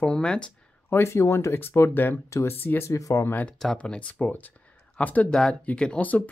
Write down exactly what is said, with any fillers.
format, or if you want to export them to a C S V format, tap on export. After that, you can also